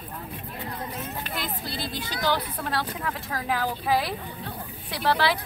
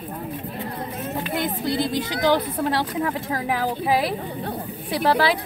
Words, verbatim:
Okay, sweetie, we should go so someone else can have a turn now, okay? Say bye-bye.